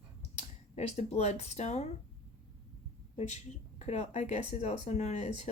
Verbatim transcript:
There's the Bloodstone, which could I guess is also known as